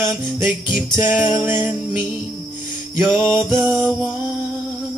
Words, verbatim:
They keep telling me you're the one.